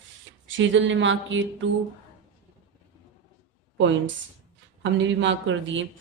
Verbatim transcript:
शीतल ने मार्क किए two points, हमने भी मार्क कर दिए।